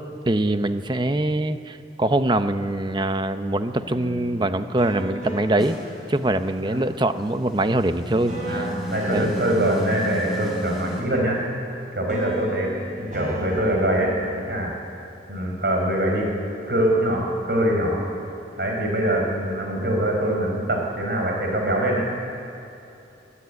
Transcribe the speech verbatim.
Thì mình sẽ có hôm nào mình à, muốn tập trung vào nhóm cơ là mình tập máy đấy, chứ không phải là mình sẽ lựa chọn mỗi một máy thôi để mình chơi. Này tôi, Đấy. tôi vừa nghe này tôi kiểu hỏi kỹ luôn nhá. Kiểu bây giờ tôi thấy kiểu người tôi là gầy ấy nha. Ừ, ờ, người gầy đi, cơ cũng nhỏ, cơ thì nhỏ. Đấy thì bây giờ là mục tiêu của tôi tôi cần tập thế nào ấy để cho béo lên ấy.